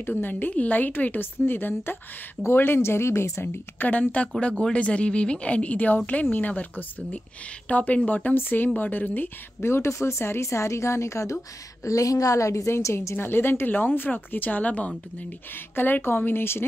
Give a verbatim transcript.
ఉందండి, light weight వస్తుంది. ఇదంతా గోల్డెన్ జరీ బేస్ అండి, ఇక్కడంతా కూడా గోల్డెన్ జరీ వీవింగ్ అండ్ ఇది అవుట్లైన్ మీనా వర్క్ వస్తుంది. Top and bottom same border ఉంది. బ్యూటిఫుల్ శారీ. శారీగానే కాదు లెహంగా అలా డిజైన్ చేయించిన లేదంటే లాంగ్ ఫ్రాక్కి చాలా బాగుంటుందండి. Colour combination